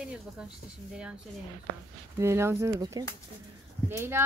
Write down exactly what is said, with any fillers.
Deniyoruz bakalım işte şimdi. Leyla'nın üstüne deniyoruz şu an. Leyla'nın üstüne bakayım. Leyla.